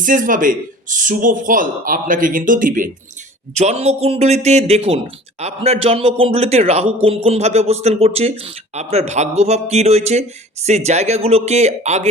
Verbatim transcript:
বিশেষভাবে শুভ ফল আপনাকে কিন্তু দিবে। জন্মকুণ্ডলিতে দেখুন আপনার জন্মকুণ্ডলিতে রাহু কোন কোন ভাবে অবস্থান করছে, আপনার ভাগ্যভাব কি রয়েছে, সেই জায়গাগুলোকে আগে